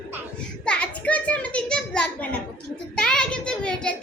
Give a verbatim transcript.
তো আজকে হচ্ছে আমরা তিনটা ব্লগ বানাবো, কিন্তু তার আগে তো ভিডিওটা